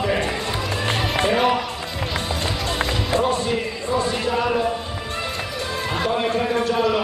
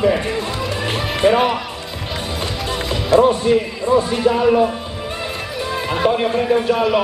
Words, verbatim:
Però Rossi, Rossi giallo, Antonio prende un giallo.